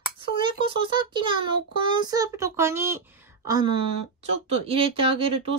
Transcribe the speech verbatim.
それこそさっきのあの、コーンスープとかに、あの、ちょっと入れてあげると